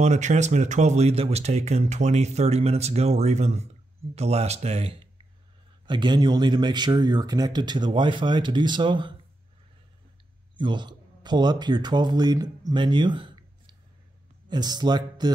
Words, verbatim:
I want to transmit a twelve lead that was taken twenty, thirty minutes ago or even the last day. Again, you'll need to make sure you're connected to the Wi-Fi to do so. You'll pull up your twelve lead menu and select this